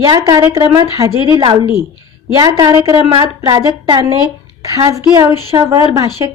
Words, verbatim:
या कार्यक्रमात हजेरी लावली। या कार्यक्रमात प्राजक्ताने खासगी आयुष्यावर भाष्य